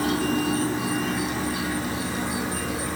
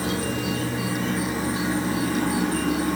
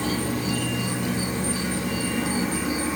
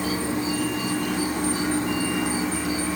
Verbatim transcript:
(no speech)